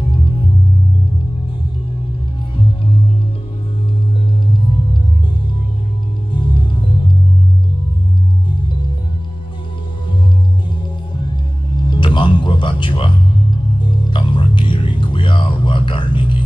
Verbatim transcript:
Damangwa Bachua, Tamrakiri Kuyalwa Garniki.